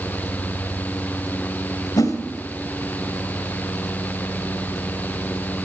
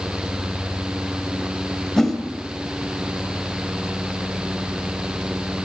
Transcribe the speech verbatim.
(no speech)